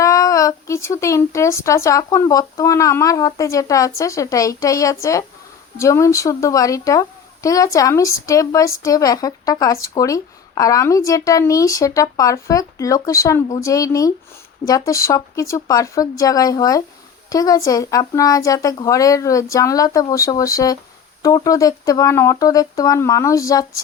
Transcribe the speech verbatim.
কিছুতে ইন্টারেস্ট আছে। এখন বর্তমানে আমার হাতে যেটা আছে সেটা এইটাই আছে, জমিন শুদ্ধ বাড়িটা। ঠিক আছে, আমি স্টেপ বাই স্টেপ এক একটা কাজ করি, আর আমি যেটা নিই সেটা পারফেক্ট লোকেশান বুঝেই নিই, যাতে সব কিছু পারফেক্ট জায়গায় হয়। ঠিক আছে, আপনারা যাতে ঘরের জানলাতে বসে বসে টোটো দেখতে পান, অটো দেখতে পান, মানুষ যাচ্ছে